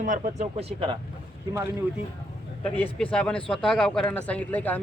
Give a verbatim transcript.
मार्फत चौकशी करा ही मागणी होती। तर एस पी साहेबांनी स्वतः गावकऱ्यांना सांगितलं की आम्ही